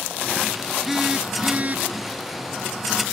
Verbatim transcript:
(no speech)